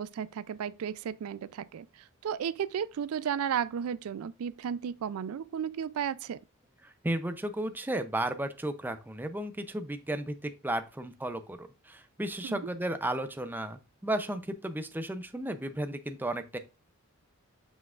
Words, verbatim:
অবস্থায় থাকে বা একটু এক্সাইটমেন্টে থাকে। তো এক্ষেত্রে দ্রুত জানার আগ্রহের জন্য বিভ্রান্তি কমানোর কোনো কি উপায় আছে? নির্ভরযোগ্য উৎসে বারবার চোখ রাখুন এবং কিছু বিজ্ঞান ভিত্তিক প্ল্যাটফর্ম ফলো করুন। হুম। বিশেষজ্ঞদের আলোচনা বা সংক্ষিপ্ত বিশ্লেষণ শুনলে বিভ্রান্তি কিন্তু অনেকটা